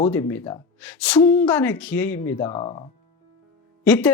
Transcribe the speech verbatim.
됩니다. 순간의 기회입니다. 이때